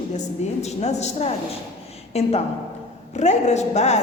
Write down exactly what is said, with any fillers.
de acidentes nas estradas. Então, regras básicas